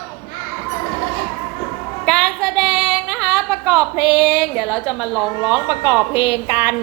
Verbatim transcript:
การแสดงนะคะประกอบเพลงเดี๋ยวเราจะมาลองร้องประกอบเพลงกัน